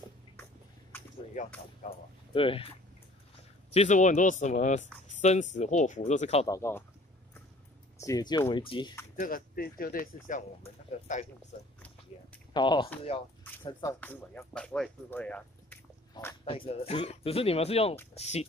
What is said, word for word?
这要祷告啊。对，其实我很多什么生死祸福都是靠祷告，解救危机。这个对就类似像我们那个带护生一样，哦，是要身上之本要带，我也是会啊。哦，带个只只是你们是用洗